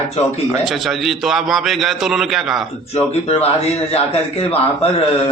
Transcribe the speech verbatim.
चौकी है। अच्छा अच्छा जी, तो आप वहाँ पे गए तो उन्होंने क्या कहा? चौकी प्रभारी ने जाकर के वहाँ पर